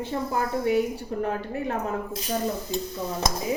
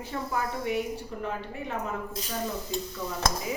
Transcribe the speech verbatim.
నిమిషం పాటు వేయించుకున్న వాటిని ఇలా మనం కుక్కర్లోకి తీసుకోవాలండి.